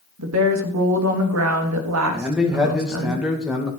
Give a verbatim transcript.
The bears rolled on the ground at last. And they had his standards and